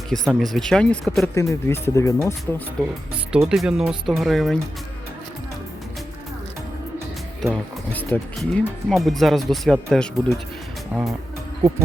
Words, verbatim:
Такі самі звичайні скатертини двісті дев'яносто, сто дев'яносто гривень. Так, ось такі. Мабуть, зараз до свят теж будуть а,